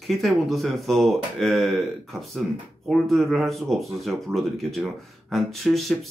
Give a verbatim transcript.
케이타입 온도 센서의 값은 홀드를 할 수가 없어서 제가 불러드릴게요. 지금 한 칠십,